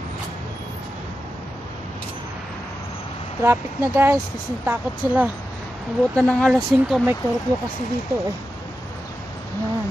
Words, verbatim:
Traffic na guys, kasi takot sila. Nabutan ng alas singko, may curfew kasi dito eh. Ayan.